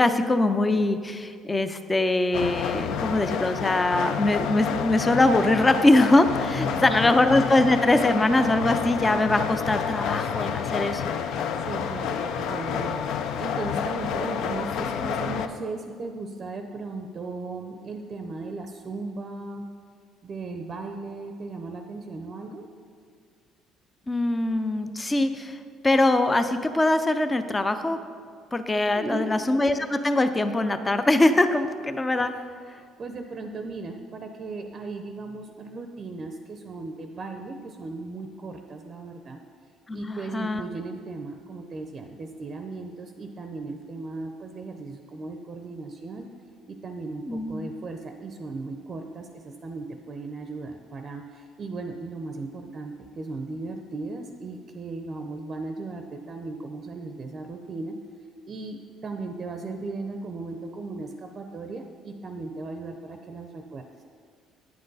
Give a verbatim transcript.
Así como muy, este, ¿cómo decirlo? O sea, me me me suelo aburrir rápido. O sea, a lo mejor después de tres semanas o algo así, ya me va a costar trabajo en hacer eso. Sí, pensando en estos casos, no sé si te gusta de pronto el tema de la zumba, del baile, ¿te llama la atención o algo? Mm, sí, pero así que puedo hacerlo en el trabajo, porque lo de la zumba y eso no tengo el tiempo en la tarde, como que no me da. Pues de pronto, mira, para que hay, digamos, rutinas que son de baile, que son muy cortas, la verdad, y pues Ajá. incluyen el tema, como te decía, de estiramientos y también el tema, pues, de ejercicios como de coordinación y también un poco de Mm. fuerza, y son muy cortas, esas también te pueden ayudar para, y bueno, y lo más importante, que son divertidas y que, digamos, van a ayudarte también como salir de esa rutina y también te va a servir en algún momento como una escapatoria y también te va a ayudar para que las recuerdes.